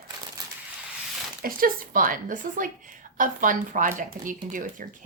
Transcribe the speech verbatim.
it's just fun. This is like a fun project that you can do with your kids.